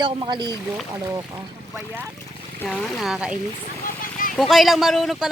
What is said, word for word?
Hindi ako makaligo. Aloka. Ano ba yan? Yan, nakakainis. Kung kayo lang marunong pala